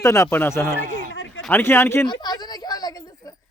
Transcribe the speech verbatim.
ना आपण असं. हा आणखी आणखीन